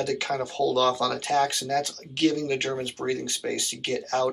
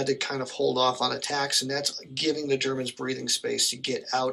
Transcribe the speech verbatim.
to kind of hold off on attacks, and that's giving the Germans breathing space to get out